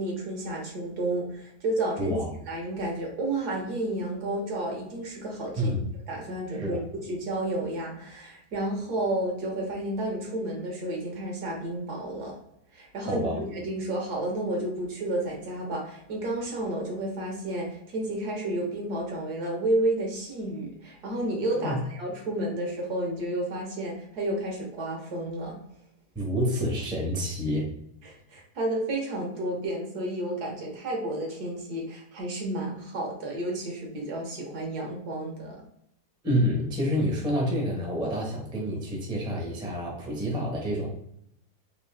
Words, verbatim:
立春夏秋冬，就早晨起哇，来，你感觉哇，艳阳高照，一定是个好天气，嗯，就打算准备是的，出去郊游呀。然后就会发现，当你出门的时候，已经开始下冰雹了。然后你就好吧，决定说好了，那我就不去了，在家吧。你刚上楼就会发现天气开始由冰雹转为了微微的细雨，然后你又打算啊，要出门的时候，你就又发现它又开始刮风了。如此神奇。它的非常多变，所以我感觉泰国的天气还是蛮好的，尤其是比较喜欢阳光的。嗯，其实你说到这个呢，我倒想跟你去介绍一下普吉岛的这种。